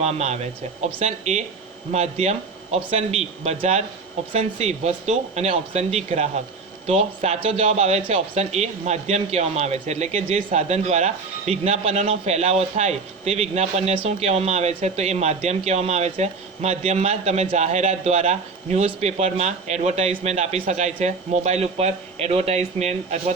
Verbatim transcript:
કરવામાં આવે છે. ઓપ્શન એ માધ્યમ, ઓપ્શન બી બજાર, ઓપ્શન સી વસ્તુ અને ઓપ્શન ડી ગ્રાહક. તો સાચો જવાબ આવે છે ઓપ્શન એ માધ્યમ કહેવામાં આવે છે. એટલે કે જે સાધન દ્વારા વિજ્ઞાપનનો ફેલાવો થાય તે વિજ્ઞાપનને શું કહેવામાં આવે છે? તો એ માધ્યમ કહેવામાં આવે છે. માધ્યમમાં તમે જાહેરાત દ્વારા ન્યૂઝપેપરમાં એડવર્ટાઇઝમેન્ટ આપી શકાય છે, મોબાઈલ ઉપર એડવર્ટાઇઝમેન્ટ અથવા